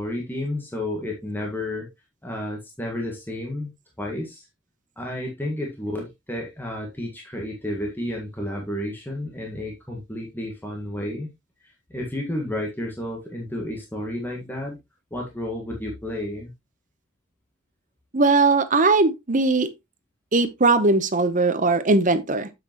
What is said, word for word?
story theme, so it never uh, it's never the same twice. I think it would te- uh, teach creativity and collaboration in a completely fun way. If you could write yourself into a story like that, what role would you play? Well, I'd be a problem solver or inventor.